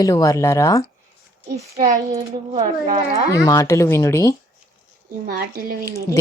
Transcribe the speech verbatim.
ఇశ్రాయేలు వారలారా ఇశ్రాయేలు వారలారా ఈ మాటలు వినుడి ఈ మాటలు వినుడి